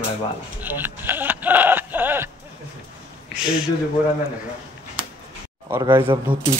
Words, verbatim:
来吧。ये जो जो बोरा मैंने और गाइस अब धोती